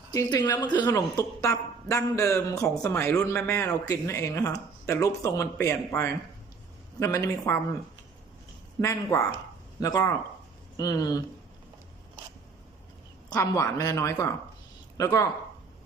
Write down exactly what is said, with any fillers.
จริงๆแล้วมันคือขนมตุ๊บตับดั้งเดิมของสมัยรุ่นแม่ๆเรากินนั่นเองนะคะแต่รูปทรงมันเปลี่ยนไปแต่มันจะมีความแน่นกว่าแล้วก็อืมความหวานมันจะน้อยกว่าแล้วก็